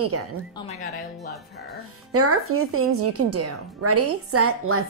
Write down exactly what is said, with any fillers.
vegan. Oh my God, I love her. There are a few things you can do. Ready, set, let's